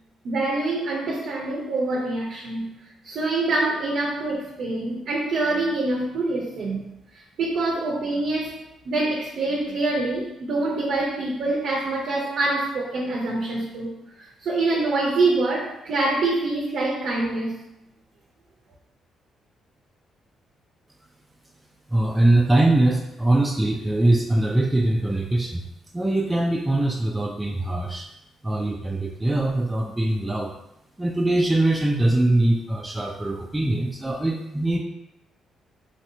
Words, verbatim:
valuing understanding over reaction, slowing down enough to explain, and caring enough to listen. Because opinions, when explained clearly, don't divide people as much as unspoken assumptions do. So, in a noisy world, clarity feels like kindness. Uh, and the kindness, honestly, uh, is underrated in communication. Uh, you can be honest without being harsh. Uh, you can be clear without being loud. And today's generation doesn't need uh, sharper opinions. Uh, it needs